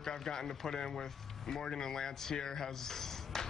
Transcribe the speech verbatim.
I've gotten to put in with Morgan and Lance here has